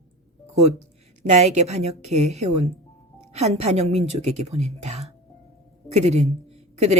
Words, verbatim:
곧 나에게 반역해 해온 한 반역 민족에게 보낸다. 그들은 그들의